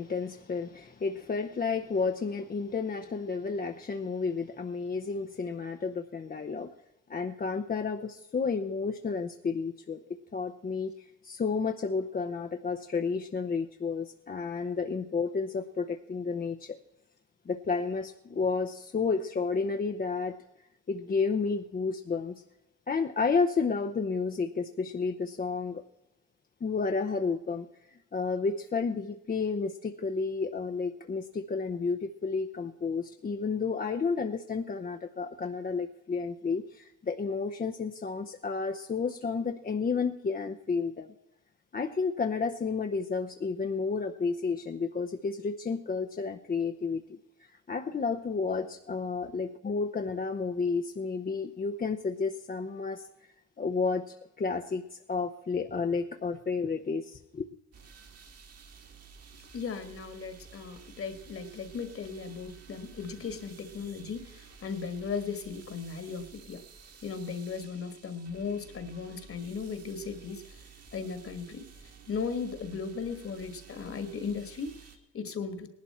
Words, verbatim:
intense film. It felt like watching an international level action movie with amazing cinematography and dialogue. And Kantara was so emotional and spiritual. It taught me so much about Karnataka's traditional rituals and the importance of protecting the nature. The climax was so extraordinary that it gave me goosebumps. And I also loved the music, especially the song Varaharupam, uh, which felt deeply mystically, uh, like mystical and beautifully composed. Even though I don't understand Karnataka, Kannada like fluently, the emotions in songs are so strong that anyone can feel them. I think Kannada cinema deserves even more appreciation because it is rich in culture and creativity. I would love to watch uh, like more Kannada movies. Maybe you can suggest some must watch classics of li- uh, like or favorites. Yeah, now let's uh, let, like let me tell you about the education and technology and Bangalore as the Silicon Valley of India. You know, Bangalore is one of the most advanced and innovative cities in the country. Knowing globally for its uh, I T industry, it's home to